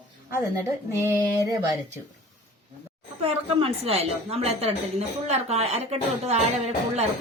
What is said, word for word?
അത് എന്നിട്ട് നേരെ വരച്ചു. അപ്പൊ ഇറക്കം മനസ്സിലായല്ലോ, നമ്മൾ എത്ര എടുത്തിരിക്കുന്നത്. ഫുൾ ഇറക്കം, അരക്കെട്ട് തൊട്ട് താഴെ വരെ ഫുൾ ഇറക്കം